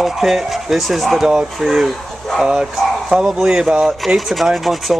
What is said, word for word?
Pit, this is the dog for you. Uh, probably about eight to nine months old.